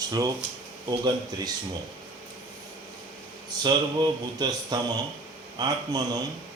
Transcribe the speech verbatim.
શ્લોક ઓગણત્રીસમો. સર્વભૂતસ્થમ આત્મનો